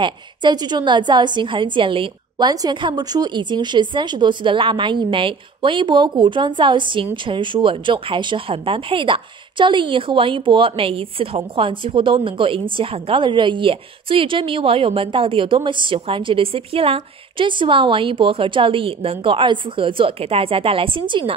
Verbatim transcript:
在剧中的造型很减龄，完全看不出已经是三十多岁的辣妈一枚。王一博古装造型成熟稳重，还是很般配的。赵丽颖和王一博每一次同框几乎都能够引起很高的热议，足以证明网友们到底有多么喜欢这对 C P 啦。真希望王一博和赵丽颖能够二次合作，给大家带来新剧呢。